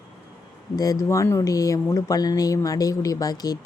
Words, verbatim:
இந்த துவானுடைய முழு பலனையும் அடையக்கூடிய பாக்கியத்தை